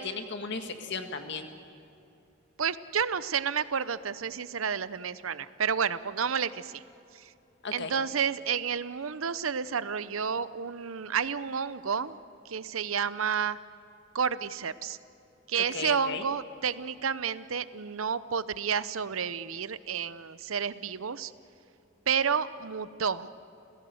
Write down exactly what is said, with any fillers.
tienen como una infección también. Pues yo no sé, no me acuerdo, te soy sincera, de las de Maze Runner. Pero bueno, pongámosle que sí. Okay. Entonces, en el mundo se desarrolló un... Hay un hongo que se llama Cordyceps. Que okay, ese hongo okay. técnicamente no podría sobrevivir en seres vivos, pero mutó.